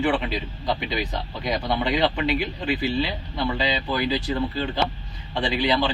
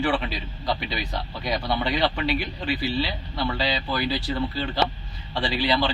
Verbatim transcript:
കൊടുക്കേണ്ടി വരും കപ്പിന്റെ പൈസ. ഓക്കെ, അപ്പോൾ നമ്മുടെ കയ്യിൽ കപ്പ് ഉണ്ടെങ്കിൽ റീഫില്ലിന് നമ്മളുടെ പോയിന്റ് വെച്ച് നമുക്ക് എടുക്കാം. അതല്ലെങ്കിൽ ഞാൻ